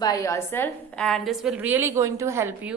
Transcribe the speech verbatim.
by yourself, and this will really going to help you